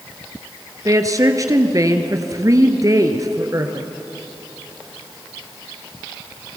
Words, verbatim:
They had searched in vain for three days for Earthy.